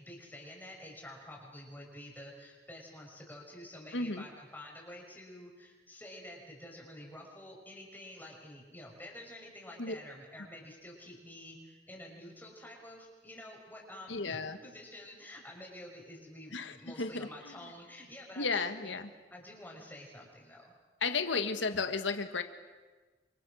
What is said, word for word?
big say in that, H R probably would be the best ones to go to. So maybe if Mhm. I can find a way to say that that doesn't really ruffle anything, like any, you know, feathers or anything like Yeah. that, or or maybe still keep me in a neutral type of, you know, what um Yeah. position. Uh, maybe it'll be is be mostly on my tone. Yeah, but I Yeah, do yeah. I do want to say something though. I think what you said though is like a great